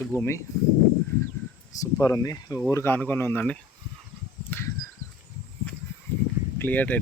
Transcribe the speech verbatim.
భూమి సూపర్ ఉంది, ఊరికి ఆనుకొని ఉందండి. క్లియర్